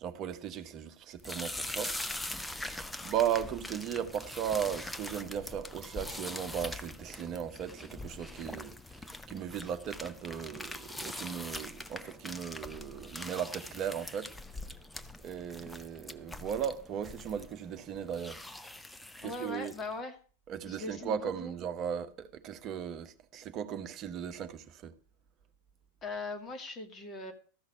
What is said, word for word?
Genre pour l'esthétique, c'est juste, c'est purement pour ça. Bah, comme je t'ai dit, à part ça, ce que j'aime bien faire aussi actuellement, bah, c'est dessiner en fait. C'est quelque chose qui, qui me vide la tête un peu, et qui me, en fait, qui me met la tête claire en fait. Et voilà, toi aussi tu m'as dit que tu dessinais d'ailleurs. Qu'est-ce Ouais, que... ouais, bah ouais. Et tu Je dessines dessine quoi comme, beaucoup. genre, euh, qu'est-ce que, c'est quoi comme style de dessin que tu fais? Euh, moi, je fais du, euh,